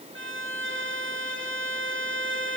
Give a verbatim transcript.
(no speech)